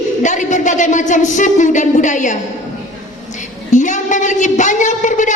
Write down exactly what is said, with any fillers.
dari berbagai macam suku dan budaya yang memiliki banyak perbedaan